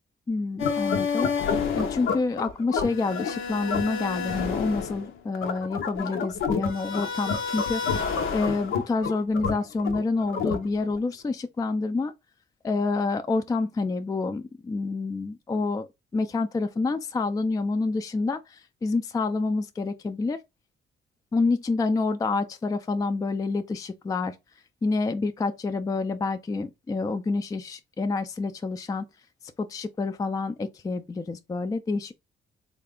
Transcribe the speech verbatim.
Hımm, anladım. Ya, çünkü aklıma şey geldi, ışıklandırma geldi. Hani, o nasıl, eee, yapabiliriz diye. Hani, o ortam çünkü, eee, bu tarz organizasyonların olduğu bir yer olursa ışıklandırma, eee, ortam, hani, bu, ımm, o mekân tarafından sağlanıyor ama onun dışında bizim sağlamamız gerekebilir. Onun için de, hani, orada ağaçlara falan böyle led ışıklar, yine birkaç yere böyle belki, eee, o güneş eş enerjisiyle çalışan spot ışıkları falan ekleyebiliriz böyle. Değişik